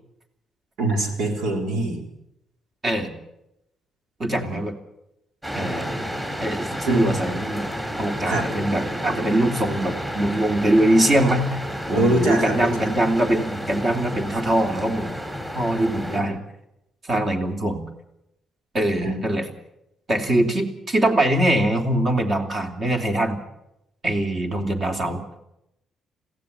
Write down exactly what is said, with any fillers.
อ่าสเปซโคโลนีเออรู้จักไหมแบบเออเออซึ่งอยู่อาศัยอวกาศเป็นแบบอาจจะเป็นรูปทรงแบบหมุนวงเป็นเวนิเซียมไหมวงรู้จักกันดั้มกันดั้มก็เป็นกันดั้มก็เป็นท่อๆแล้วก็หมุนท่อที่หมุนได้สร้างแรงโน้มถ่วงเออนั่นแหละแต่คือที่ที่ต้องไปแน่ๆก็คงต้องเป็นดาวอังคารไม่ก็ไททันไอ้ดวงจันทร์ดาวเสาร์